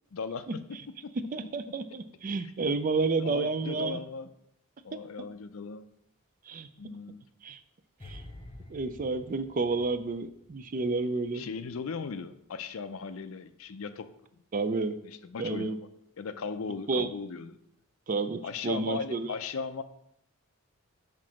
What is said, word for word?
Dalan. Elmalara dalan Ağaca var. dalan var. Aa, ağaca dalan. Hmm. Ev sahipleri kovalardı bir şeyler böyle. Şeyiniz oluyor muydu? Aşağı mahalleyle işte ya top Tabii. işte maç oyunu Tabii. mu? Ya da kavga oluyor, kavga Futbol oluyordu. Tabii. Futbol Aşağı mahalle maçları. aşağı ma-